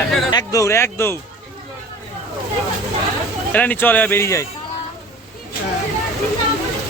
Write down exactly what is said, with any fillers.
এক দৌড় এক দৌড় এটা নি চলে বেরিয়ে যায়।